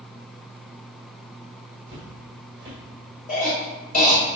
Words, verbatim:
(no speech)